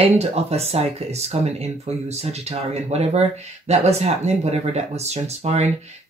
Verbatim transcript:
end of a cycle is coming in for you, Sagittarian. Whatever that was happening, whatever that was transpiring,